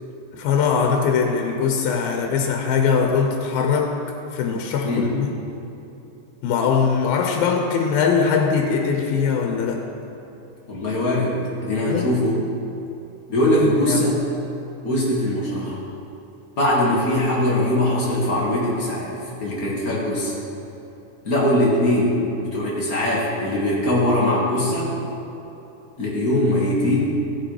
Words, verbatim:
فانا اعتقد ان الجثه لابسها حاجه وتقوم تتحرك في المشرحه كلها. امم. ما او ما اعرفش بقى، ممكن هل حد يتقتل فيها ولا لا. والله وارد، ادينا هنشوفه. بيقول لك يعني الجثه وصلت للمشرحه بعد ما في حاجه رهيبه حصلت في عربيه الاسعاف اللي كانت فيها الجثه. لقوا الاتنين بتوع الاسعاف اللي بيركبوا ورا مع الجثه، لقيوهم ميتين